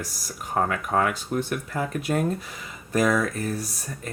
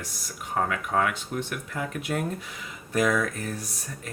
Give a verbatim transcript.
this Comic-Con exclusive packaging. There is